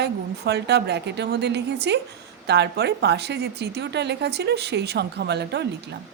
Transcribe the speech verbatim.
গুণফলটা ব্র্যাকেটের মধ্যে লিখেছি, তারপরে পাশে যে তৃতীয়টা লেখা ছিল সেই সংখ্যামালাটাও লিখলাম।